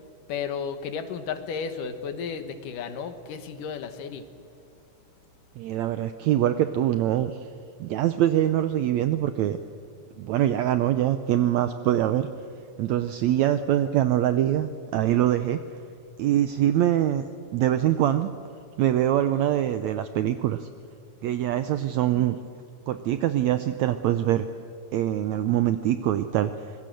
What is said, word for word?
Pero quería preguntarte eso, después de, de que ganó, ¿qué siguió de la serie? Y la verdad es que igual que tú, no. Ya después de ahí no lo seguí viendo porque, bueno, ya ganó, ya, ¿qué más podía haber? Entonces sí, ya después de que ganó la liga, ahí lo dejé. Y sí me, de vez en cuando, me veo alguna de, de las películas, que ya esas sí son corticas y ya sí te las puedes ver en algún momentico y tal.